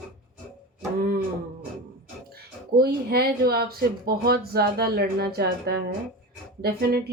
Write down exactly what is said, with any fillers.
हुँ। कोई है जो आपसे बहुत ज़्यादा लड़ना चाहता है, डेफ़िनिटली